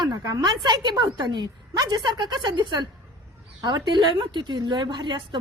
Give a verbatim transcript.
नका माणसं आहे ती भवतानी माझ्यासारखं कसं दिसल. अहो ती लय म्हणते ती लय भारी असतं